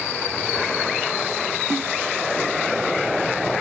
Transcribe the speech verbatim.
(no speech)